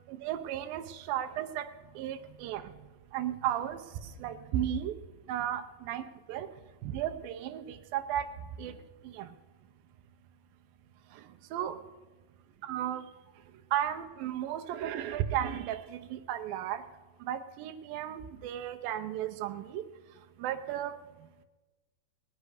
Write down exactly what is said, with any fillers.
Their brain is sharpest at eight a m. And ours, like me, uh, night people, their brain wakes up at eight p m. So, uh, I am most of the people can be definitely alert. By three p m, they can be a zombie. But uh,